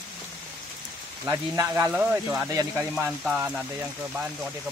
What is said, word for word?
Lajina galo itu, ada yang di Kalimantan, ada yang ke Bandung, ada yang ke